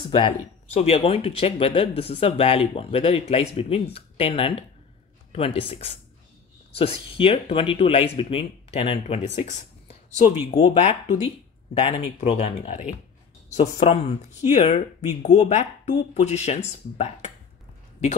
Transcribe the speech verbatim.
valid. So we are going to check whether this is a valid one, whether it lies between ten and twenty-six. So here twenty-two lies between ten and twenty-six. So we go back to the dynamic programming array. So from here we go back two positions back,